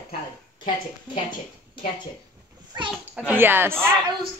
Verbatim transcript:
Callie, catch it, catch it, catch it. Okay. Yes.